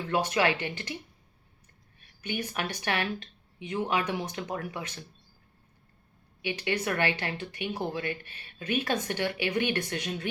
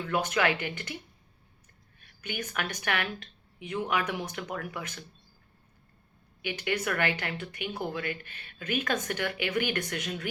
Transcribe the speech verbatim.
You've lost your identity. Please understand you are the most important person. It is the right time to think over it, reconsider every decision,